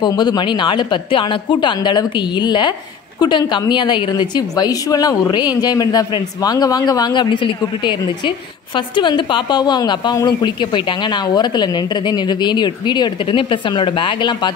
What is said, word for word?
போகும்போது மணி நாலு பத்து. ஆனால் கூட்டம் அந்த அளவுக்கு இல்லை, கூட்டம் கம்மியாக தான் இருந்துச்சு. வைஷுவெல்லாம் ஒரே என்ஜாய்மெண்ட் தான் ஃப்ரெண்ட்ஸ். வாங்க வாங்க வாங்க அப்படின்னு சொல்லி கூப்பிட்டுட்டே இருந்துச்சு. ஃபஸ்ட்டு வந்து பாப்பாவும் அவங்க அப்பாவங்களும் குளிக்க போயிட்டாங்க. நான் ஓரத்தில் நின்றுதே நின்று வீடியோ வீடியோ எடுத்துகிட்டு இருந்தேன். ப்ளஸ் நம்மளோட பேக்கெல்லாம் பார்த்து